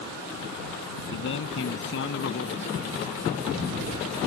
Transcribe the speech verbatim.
So then came the sound of a horse.